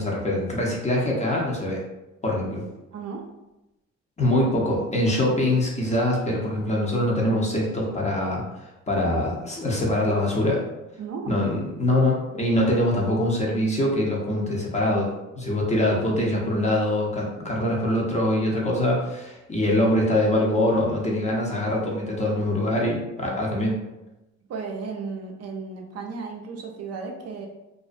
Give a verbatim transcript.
O sea, re- reciclaje acá no se ve, por ejemplo. ¿Ah, no? Muy poco. En shoppings quizás, pero por ejemplo nosotros no tenemos cestos para, para s- separar la basura. No, No. no, no. Y no tenemos tampoco un servicio que lo junte separado. Si vos tirás botellas por un lado, ca- cartones por el otro y otra cosa, y el hombre está de mal humor o no tiene ganas, agarra, todo, mete todo en el mismo lugar y a, a la camión. Pues en, en España hay incluso ciudades que